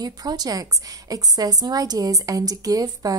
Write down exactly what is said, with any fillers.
new projects, access new ideas, and give birth